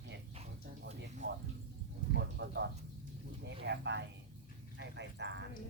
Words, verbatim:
เหตุโอเดียนพอดบทก็ตอนนี้แผลไปให้ไพศาล